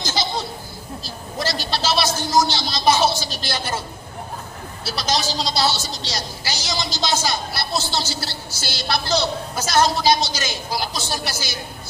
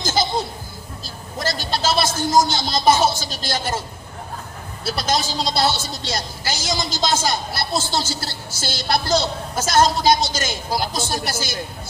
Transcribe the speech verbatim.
Yapon. Walang gipagawas nimo niya mga baho sa Biblia karon. Gipagawas ang mga baho sa Biblia. Kay iya man gibasa, nga apostol si si Pablo. Basahon ko namo dire. Kung apostol kasi